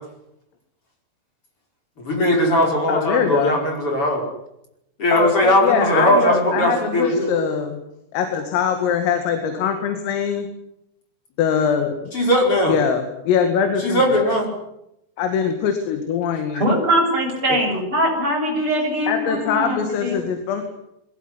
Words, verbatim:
We made this house a long time ago. Y'all members of the house. You know what I'm saying? Y'all members of the house. Y'all supposed to push the at the top where it has like the conference name. The she's up now. Yeah, yeah. She's up there now. I didn't push the join. What conference name? How how do we do that again? At the top it says the